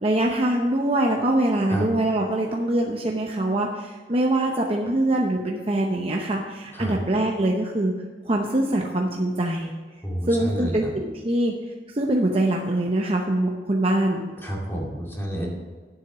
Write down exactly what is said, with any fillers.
ระยะทางด้วย แล้วก็เวลาครับ ด้วย แล้วเราก็เลยต้องเลือก ใช่ไหมคะว่า ไม่ว่าจะเป็นเพื่อนหรือเป็นแฟน อย่างเงี้ยค่ะ อันดับครับ แรกเลยก็คือความซื่อสัตย์ความจริงใจ ซึ่ง โอ้โฮใช่ซึ่งเป็นสเลยครับ ิ่งที่ ซึ่งเป็นหัวใจหลักเลยนะคะคุณ คุณบ้าน ครับผม ใช่เลย